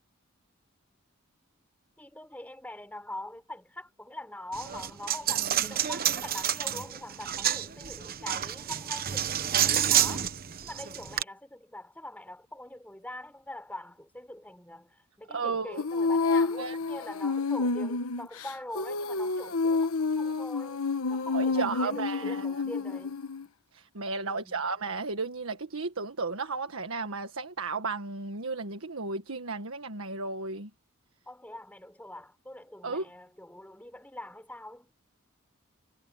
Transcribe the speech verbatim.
Thì tôi thấy em bé đấy nó có cái khoảnh khắc, có nghĩa là nó nó nó có cả cái động tác rất là đáng yêu, đúng không? Thì hoàn toàn có thể xây dựng những cái văn hay kiểu cái đấy của nó. Nhưng mà đây kiểu mẹ nó xây dựng kịch bản chắc là mẹ nó cũng không có nhiều thời gian ấy, đâm ra là toàn kiểu xây dựng thành ờ, mấy cái kể Ừ. kể xong rồi bán hàng luôn. Tất nhiên là nó cũng nổi tiếng, nó cũng viral đấy, nhưng mà nó kiểu kiểu nó chung chung thôi, nó không Nội có trợ diễn được như lần mà. đầu tiên đấy. Mẹ là nội trợ mà, thì đương nhiên là cái trí tưởng tượng nó không có thể nào mà sáng tạo bằng như là những cái người chuyên làm trong cái ngành này rồi. Ơ thế à, mẹ nội trợ à? Tôi lại tưởng Ừ. mẹ kiểu đi vẫn đi làm hay sao ấy.